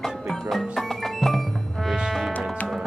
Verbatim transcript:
big drums. Very sweet,